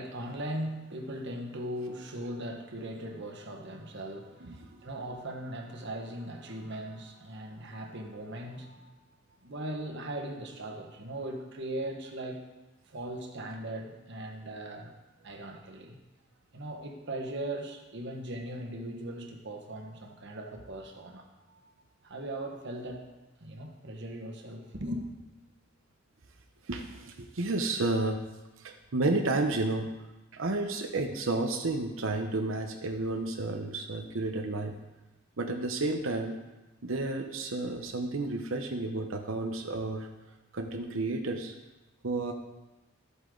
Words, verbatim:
Like online, people tend to show that curated version of themselves, you know, often emphasizing achievements and happy moments while hiding the struggles. You know, it creates like false standard and uh, ironically, you know, it pressures even genuine individuals to perform some kind of a persona. Have you ever felt that, you know, pressure yourself? Yes, uh, many times, you know, uh, it's exhausting trying to match everyone else's uh, curated life. But at the same time, there's uh, something refreshing about accounts or content creators who are